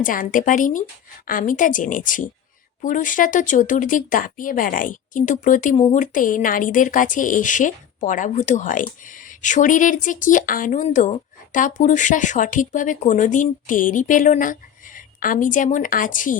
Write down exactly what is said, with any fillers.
জানতে পারিনি, আমি তা জেনেছি। পুরুষরা তো চতুর্দিক দাপিয়ে বেড়ায়, কিন্তু প্রতি মুহূর্তে নারীদের কাছে এসে পরাভূত হয়। শরীরের যে কি আনন্দ তা পুরুষরা সঠিকভাবে কোনো দিন টেরই পেল না। আমি যেমন আছি